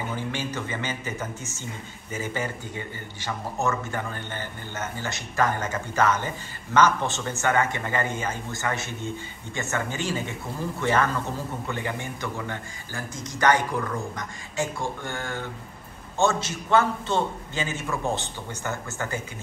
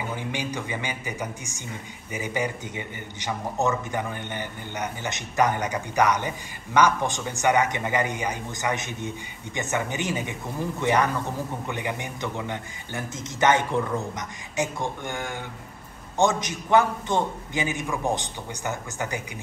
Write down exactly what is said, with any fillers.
Vengono in mente ovviamente tantissimi dei reperti che eh, diciamo orbitano nel, nella, nella città, nella capitale, ma posso pensare anche magari ai mosaici di, di Piazza Armerine, che comunque hanno comunque un collegamento con l'antichità e con Roma. Ecco, eh, oggi quanto viene riproposto questa, questa tecnica?